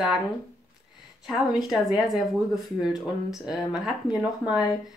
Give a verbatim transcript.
sagen, ich habe mich da sehr, sehr wohl gefühlt und äh, man hat mir nochmal